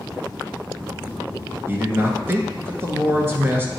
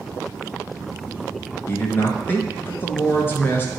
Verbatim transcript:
He did not think that the Lord's Mass